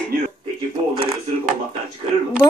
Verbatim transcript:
Peki bu onları ısırık olmaktan çıkarır mı?